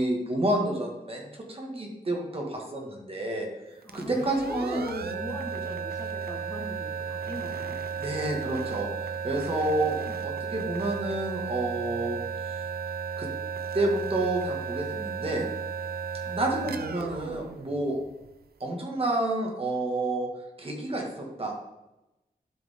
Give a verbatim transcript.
이 무모한도전 맨 초창기 때부터 봤었는데 그때까지만 무모한도전이 사실상 그런 부분이 바뀐 거잖아요. 네, 그렇죠. 그래서 어떻게 보면은 어 그때부터 그냥 보게 됐는데 따지고 보면은 뭐 엄청난 어 계기가 있었다.